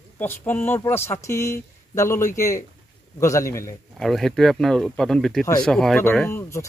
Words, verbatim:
পঁচপন্নৰ পৰা ষাঠি ডাললৈকে গজালি মেলে আৰু হেতুৱে আপোনাৰ উৎপাদন বৃদ্ধিত সহায় কৰে